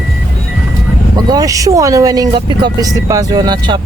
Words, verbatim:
I'm going to show you when you go pick up the slippers when I chop